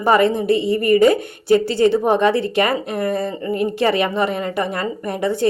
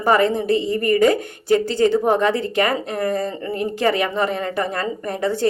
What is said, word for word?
പറയുന്നുണ്ട് ഈ വീട് ജപ്തി ചെയ്തു പോകാതിരിക്കാൻ എനിക്കറിയാം എന്ന് പറയാൻ കേട്ടോ, ഞാൻ വേണ്ടത്